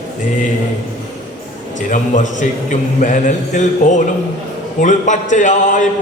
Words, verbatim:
നീ ചിരം വർഷിക്കും വേനൽത്തിൽ പോലും കുളിർപ്പച്ചയായി